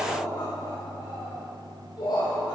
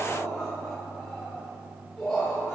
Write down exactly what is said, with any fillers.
(no speech)